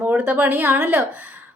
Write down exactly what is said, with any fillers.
കൊടുത്ത പണിയാണല്ലോ.